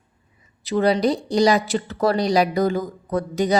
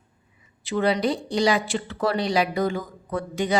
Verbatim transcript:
చూడండి ఇలా చుట్టుకొని లడ్డూలు కొద్దిగా